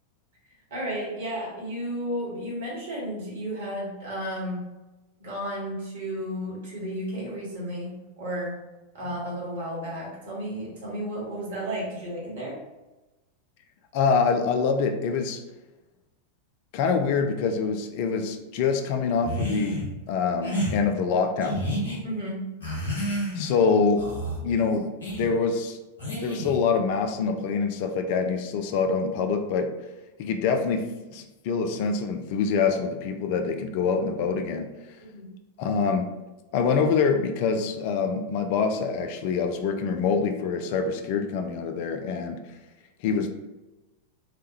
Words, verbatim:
All right, yeah. You you mentioned you had um gone to to the U K recently or uh, a little while back. Tell me tell me what what was that like? Did you like it there? Uh, I, I loved it. It was kind of weird because it was it was just coming off of the um, end of the lockdown. Mm-hmm. So, you know, there was there was still a lot of masks on the plane and stuff like that, and you still saw it on the public, but you could definitely f- feel a sense of enthusiasm with the people that they could go out and about again. Um, I went over there because um, my boss actually, I was working remotely for a cybersecurity company out of there, and he was